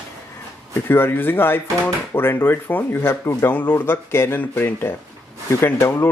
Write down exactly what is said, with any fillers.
If you are using an iPhone or Android phone, you have to download the Canon Print app. You can download